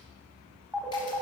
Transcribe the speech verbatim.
(no speech)